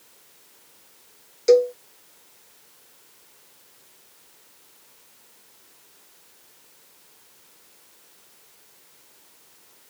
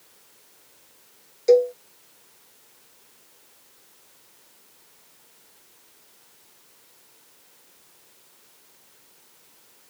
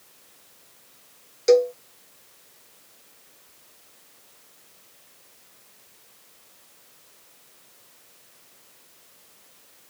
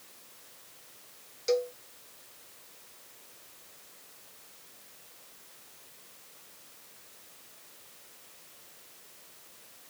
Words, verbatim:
(no speech)